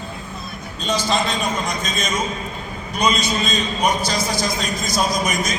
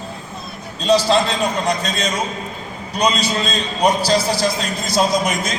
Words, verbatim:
ఇలా స్టార్ట్ అయిన ఒక నా కెరియర్ స్లోలీ స్లోలీ వర్క్ చేస్తా చేస్తా ఇంక్రీజ్ అవుతా పోయింది.